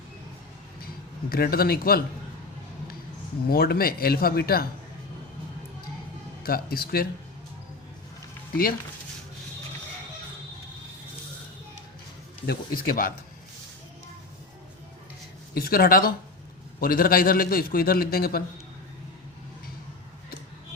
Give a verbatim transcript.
Greater than equal mode में alpha beta का square. Clear. देखो इसके बाद स्क्वायर हटा दो और इधर का इधर लिख दो, इसको इधर लिख देंगे अपन।